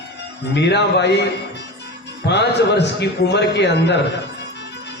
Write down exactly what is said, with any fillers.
मीराबाई पांच वर्ष की उम्र के अंदर